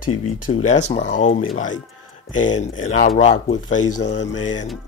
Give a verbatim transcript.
T V too. That's my homie, like, and and I rock with Faison, man.